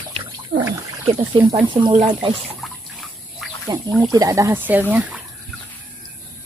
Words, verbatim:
Oh, kita simpan semula guys. Yang ini tidak ada hasilnya.